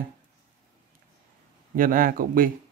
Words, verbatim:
nhân A cộng B